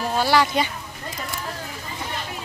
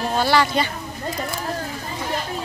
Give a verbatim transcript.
ngon lạ thế.